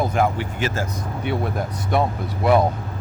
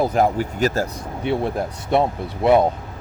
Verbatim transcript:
out, we could get that deal with that stump as well.